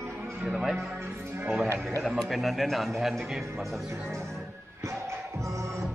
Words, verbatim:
Gitu mas? Overhand kan? Sama penan dia underhand lagi masa susah.